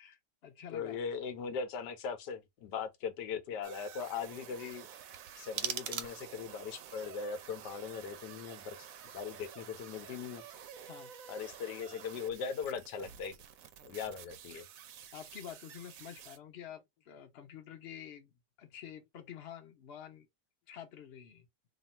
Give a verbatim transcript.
अच्छा तो लगा। ये एक मुझे अचानक से आपसे बात करते करते याद आया। तो आज भी कभी सर्दियों के दिन में से कभी बारिश पड़ जाए, अब तो पहाड़ों में रहते नहीं है, बर्फबारी देखने को तो मिलती नहीं है, हाँ, और इस तरीके से कभी हो जाए तो बड़ा अच्छा लगता है, याद आ जाती है। आपकी बातों से मैं समझ पा रहा हूँ कि आप अ, कंप्यूटर के अच्छे प्रतिभावान छात्र रहे हैं।